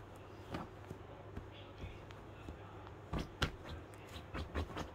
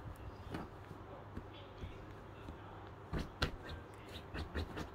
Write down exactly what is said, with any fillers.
(no speech)